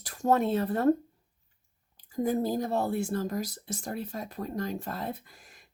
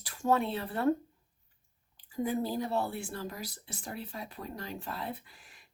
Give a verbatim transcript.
twenty of them. And the mean of all these numbers is thirty-five point nine five.